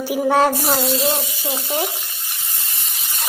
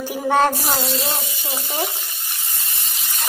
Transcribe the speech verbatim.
तीन बार धोएंगे अच्छे से।